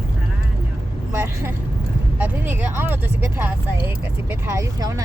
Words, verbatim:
สาราเดียวมาอาที่นี่ก็เอ้าเราจะสิไปถ่าใส่ก็สิไปถ่ายอยู่แถวนั้น